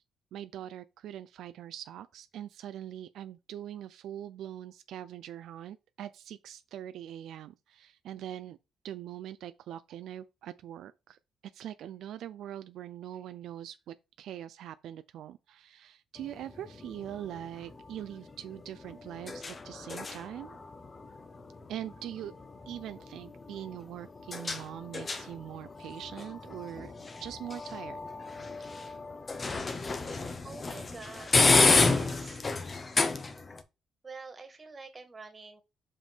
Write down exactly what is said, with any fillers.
My daughter couldn't find her socks, and suddenly I'm doing a full-blown scavenger hunt at six thirty a m. And then the moment I clock in I- at work, it's like another world where no one knows what chaos happened at home. Do you ever feel like you live two different lives at the same time? And do you even think being a working mom makes you more patient or just more tired? Oh my god. Well, I feel like I'm running.